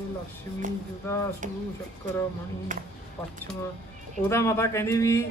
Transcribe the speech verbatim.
लक्ष्मी जुदा सू शक्कर मणि पच्छम ओदा माता कहंदी भी